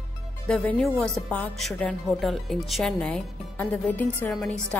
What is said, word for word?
The venue was the Park Sheraton Hotel in Chennai, and the wedding ceremony started